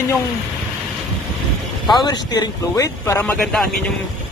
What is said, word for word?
Yung power steering fluid para maganda ang inyong